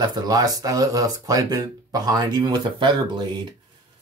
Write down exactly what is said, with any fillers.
left a lot of style, left quite a bit behind, even with a feather blade.